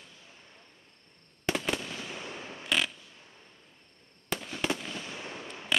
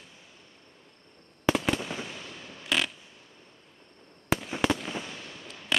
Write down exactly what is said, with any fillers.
(no speech)